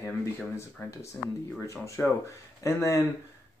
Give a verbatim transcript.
him become his apprentice in the original show. And then